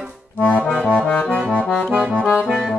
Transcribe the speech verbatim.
(no speech)